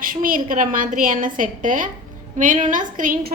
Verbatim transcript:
லக்ஷ்மி இருக்கிற மாதிரியான செட்டு வேணும்னா ஸ்க்ரீன்ஷாட்